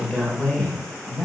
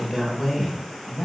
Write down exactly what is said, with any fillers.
damai